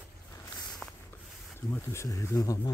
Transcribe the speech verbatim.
Cuma şehidin ama